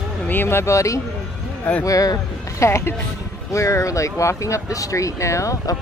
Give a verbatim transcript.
Me and my buddy, hey. we're at, we're like walking up the street now, up